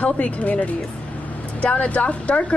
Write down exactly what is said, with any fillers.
healthy communities. Down a dark, darker